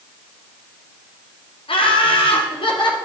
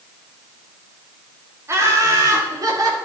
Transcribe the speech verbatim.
(no speech)